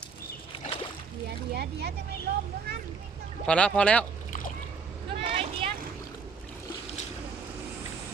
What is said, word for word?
เดี๋ยวเดี๋ยวเดี๋ยวจะไม่ล่มด้วยนั่นพอแล้วพอแล้ว